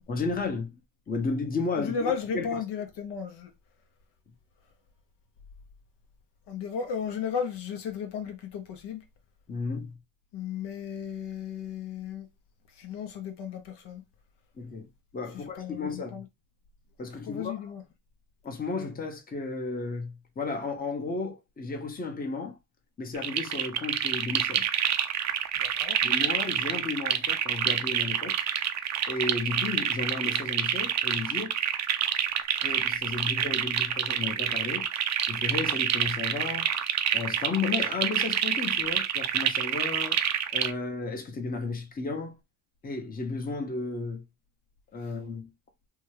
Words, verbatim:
En général. Ouais, dis-moi. En général, je réponds indirectement. Je... En, déra... en général, j'essaie de répondre le plus tôt possible. Mmh. Mais sinon, ça dépend de la personne. Ok. Bah, si pourquoi je te demande ça? Parce que tu vois, en ce moment, je tasque. Euh... Voilà, en, en gros, j'ai reçu un paiement, mais c'est arrivé sur le compte de Michel. Et moi, j'ai un paiement en fait, quand je dois payer mon école. Et du coup, j'envoie un message à Michel pour lui dire, et ça faisait déjà deux jours, trois jours qu'on n'avait pas parlé. Je dirais, salut, comment ça va? euh, C'était un, un message tranquille, tu vois. Genre, comment ça va? euh, Est-ce que tu es bien arrivé chez le client? Et hey, j'ai besoin de. Euh,